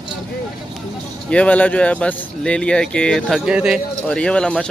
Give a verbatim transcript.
ये वाला जो है बस ले लिया है कि थक गए थे, और ये वाला